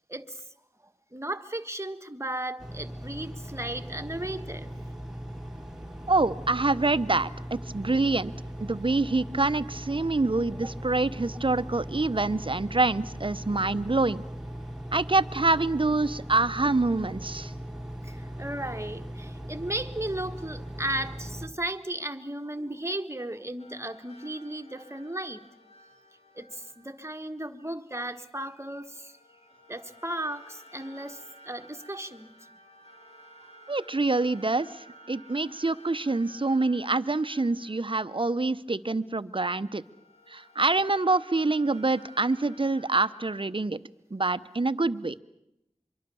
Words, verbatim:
It's not fiction, but it reads like a narrative. Oh, I have read that. It's brilliant. The way he connects seemingly disparate historical events and trends is mind blowing. I kept having those aha moments. Alright. It made me look at society and human behavior in a completely different light. It's the kind of book that sparkles, that sparks endless uh, discussions. It really does. It makes you question so many assumptions you have always taken for granted. I remember feeling a bit unsettled after reading it, but in a good way.